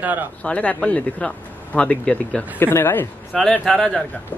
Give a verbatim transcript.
साले का एप्पल नहीं दिख रहा। हाँ दिख गया दिख गया। कितने का है? साढ़े अठारह हजार का।